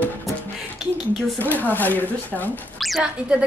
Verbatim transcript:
キンキン今日すごいハーハー言う。どうしたん？じゃあいただきます。